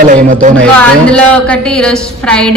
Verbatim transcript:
అందులో ఒకటి ఈరోజు ఫ్రైడే